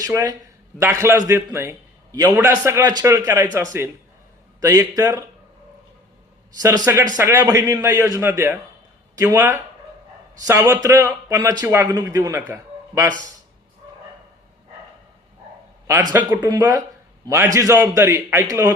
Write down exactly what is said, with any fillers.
शिवाय दाखलाच देत नाही, एवढा सगळा छळ करायचा असेल तर एकतर सरसकट सगळ्या बहिणींना योजना द्या किंवा सावत्रपणाची वागणूक देऊ नका. बस माझं कुटुंब, माझी जबाबदारी. ऐकलं होतं.